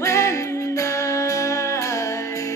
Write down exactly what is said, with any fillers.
When